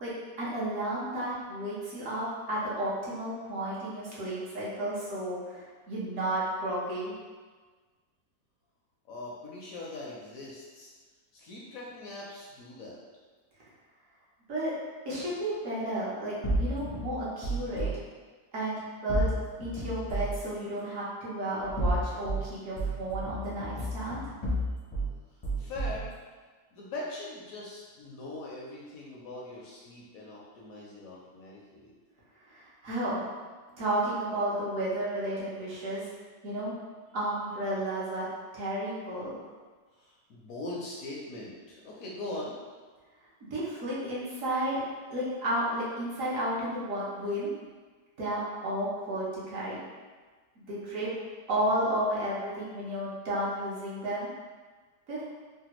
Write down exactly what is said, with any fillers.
Like an alarm that wakes you up at the optimal point in your sleep cycle so you're not groggy. Uh, pretty sure that exists. Sleep tracking apps do that. But it should be better, like, you know, more accurate and built into your bed so you don't have to wear a watch or keep your phone on the nightstand. Fair. The bed should just know everything about your sleep and optimize it automatically. Oh, talking about the weather related wishes, you know, umbrellas are terrible. Bold statement. Okay, go on. They flip inside, like out, like inside out in the wa- wind. They're awkward to carry. They drip all over everything when you're done using them. They've